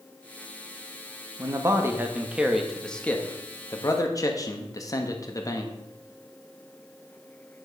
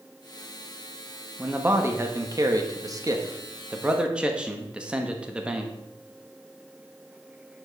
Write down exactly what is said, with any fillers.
When the body had been carried to the skiff, the brother Chechen descended to the bank.